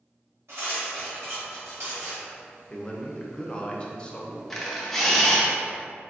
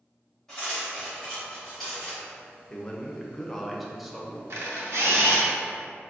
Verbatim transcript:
They lend me their good eyes and suck over.